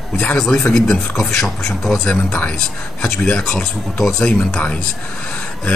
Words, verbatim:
ودي حاجه ظريفه جدا في الكوفي شوب عشان تقعد زي ما انت عايز، محدش بيضايقك خالص، ممكن تقعد زي ما انت عايز.